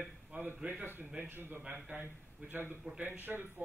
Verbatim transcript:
one of the greatest inventions of mankind, which has the potential for